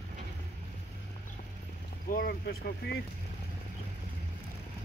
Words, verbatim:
Volgende perskopie.